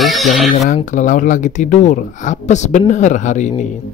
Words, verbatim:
Yang menyerang kelelawar lagi tidur. Apes bener hari ini.